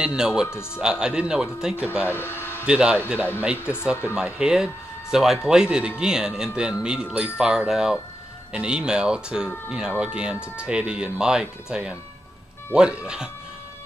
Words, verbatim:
didn't know what to. I, I didn't know what to think about it. Did I did I make this up in my head? So I played it again, and then immediately fired out an email to, you know, again to Teddy and Mike saying, "What?